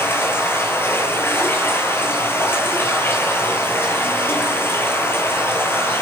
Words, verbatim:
(no speech)